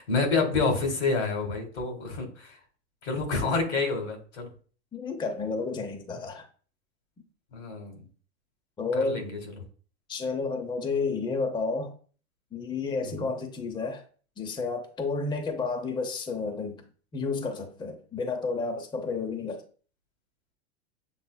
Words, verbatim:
मैं भी अभी ऑफिस से आया हूँ भाई, तो चलो और क्या ही होगा, चलो। हम्म, करने का तो कुछ है नहीं दादा। हाँ, कर तो लेंगे चलो। चलो फिर मुझे ये बताओ, ये ऐसी कौन सी चीज है जिसे आप तोड़ने के बाद भी बस लाइक यूज कर सकते हैं, बिना तोड़े आप इसका प्रयोग ही नहीं कर सकते।